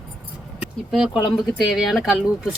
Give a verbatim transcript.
இப்போ குழம்புக்கு தேவையான கல் உப்பு